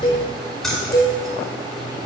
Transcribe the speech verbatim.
(no speech)